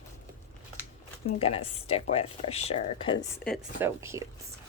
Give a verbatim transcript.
I'm gonna stick with for sure because it's so cute.